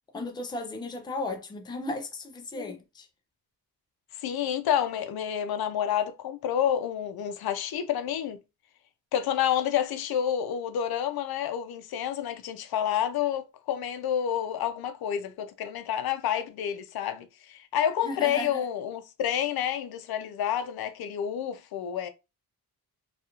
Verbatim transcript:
Quando eu tô sozinha já tá ótimo, tá mais que suficiente. Sim, então, me- me- meu namorado comprou um- uns hashi pra mim, que eu tô na onda de assistir o, o Dorama, né? O Vincenzo, né? Que eu tinha te falado, comendo alguma coisa, porque eu tô querendo entrar na vibe dele, sabe? Aí eu comprei um- uns trem, né? Industrializado, né? Aquele U F O,